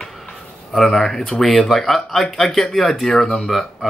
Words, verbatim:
I don't know, it's weird. Like, I, I, I get the idea of them, but I